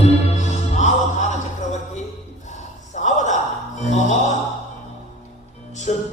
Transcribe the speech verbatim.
ಸಾವಧಾನ ಚಕ್ರವರ್ತಿ, ಸಾವಧಾನ.